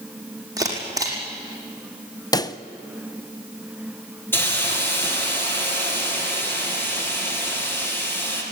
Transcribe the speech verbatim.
(no speech)